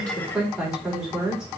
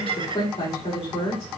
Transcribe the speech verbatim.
Quick by his brother's words.